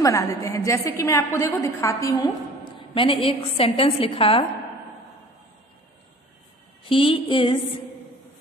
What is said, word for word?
बना देते हैं। जैसे कि मैं आपको देखो दिखाती हूं, मैंने एक सेंटेंस लिखा, ही इज